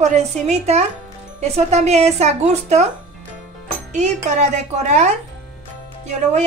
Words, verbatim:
por encimita, eso también es a gusto. Y para decorar, yo lo voy a